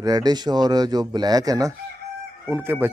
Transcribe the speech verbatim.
reddish और जो black है ना, उनके बच्चे